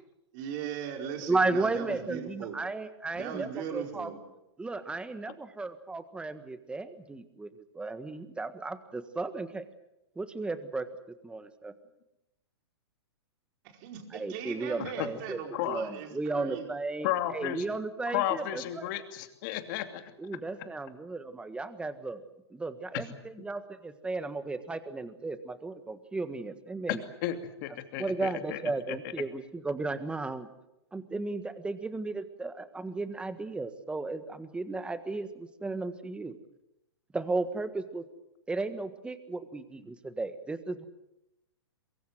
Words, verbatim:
Yeah, listen, Like, no, wait a that was minute, cause you know beautiful. I ain't I That ain't was never heard Paul. beautiful. Look, I ain't never heard Paul Cram get that deep with his. But he, I, I, the Southern came. What you had for breakfast this morning, sir? Hey, see, we on That the man same said tip. a blunt Craw- is We on the crazy. same. Hey, Crawfish, we on the same tip crawfish as and well. grits. Ooh, that sounds good. Oh my, y'all guys, look, look, y'all. Everything y'all sitting here saying, I'm over here typing in the list. My daughter gonna kill me in ten minutes. I swear to God, that child gonna kill me. She's gonna be like, Mom, I'm, I mean, th- they giving me the, the, uh, I'm getting ideas. So as I'm getting the ideas, I'm sending them to you. The whole purpose was, it ain't no pick what we eating today. This is